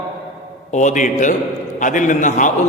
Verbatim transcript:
ഓതിയിട്ട് അതിൽ നിന്ന് ഹാ